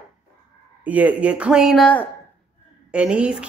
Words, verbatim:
you, you clean up, and these